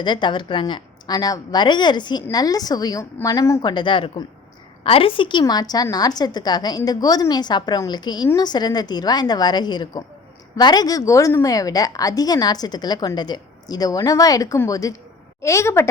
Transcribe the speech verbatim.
இதை தவிர்க்கிறாங்க. ஆனால் வரகு அரிசி நல்ல சுவையும் மனமும் கொண்டதாக இருக்கும். அரிசிக்கு மாற்றா நார்ச்சத்துக்காக இந்த கோதுமையை சாப்பிட்றவங்களுக்கு இன்னும் சிறந்த தீர்வாக இந்த வரகு இருக்கும். வரகு கோதுமையை விட அதிக நார்ச்சத்துக்களை கொண்டது. இதை உணவாக எடுக்கும்போது ஏகப்பட்ட